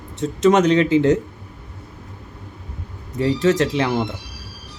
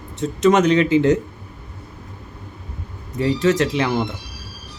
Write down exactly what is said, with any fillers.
ചുറ്റും മതിൽ കെട്ടിയിട്ട് ഗേറ്റ് വെച്ചിട്ടില്ല മാത്രം.